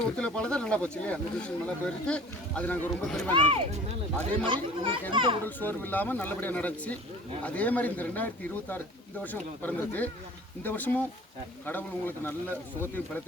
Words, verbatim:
ஒத்துழைப்பால் தான் நல்லா போச்சு இல்லையா, அந்த டியூஷன் நல்லா போயிருக்கு. அது நாங்கள் ரொம்ப பெருமையாக நினைக்கிறோம். அதே மாதிரி உங்களுக்கு எந்த உடல் சோர்வு இல்லாமல் நல்லபடியாக நடந்துச்சு. அதே மாதிரி இந்த ரெண்டாயிரத்தி இருபத்தாறு இந்த வருஷம் பிறந்தது. இந்த வருஷமும் கடவுள் உங்களுக்கு நல்ல சுகத்தையும் பலத்தையும்